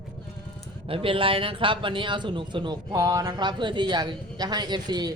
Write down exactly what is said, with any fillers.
ไม่เป็นไรนะครับวันนี้เอาสนุกสนุกพอนะครับเพื่อที่อยากจะให้ เอฟ ซี